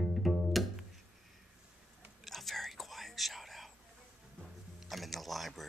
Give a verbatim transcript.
A very quiet shout out. I'm in the library.